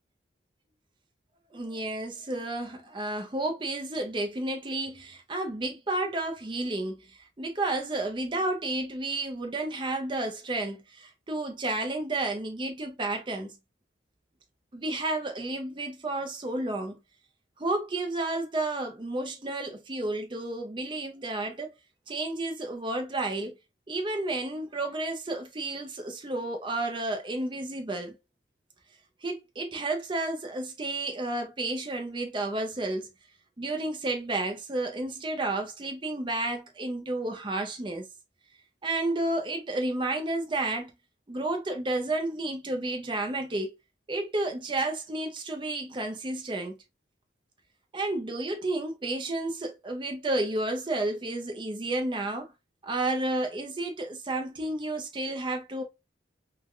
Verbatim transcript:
Yes, uh, uh, hope is definitely a big part of healing because uh, without it, we wouldn't have the strength to challenge the negative patterns we have lived with for so long. Hope gives us the emotional fuel to believe that change is worthwhile even when progress feels slow or uh, invisible. It, it helps us uh, stay uh, patient with ourselves during setbacks uh, instead of slipping back into harshness. And uh, it reminds us that growth doesn't need to be dramatic, it uh, just needs to be consistent. And do you think patience with uh, yourself is easier now, or uh, is it something you still have to